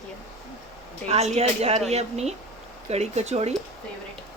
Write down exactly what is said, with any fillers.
आलिया जा रही है अपनी कड़ी कचौड़ी फेवरेट